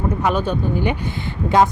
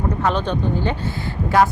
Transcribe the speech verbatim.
মোটামুটি ভালো যত্ন নিলে গাছ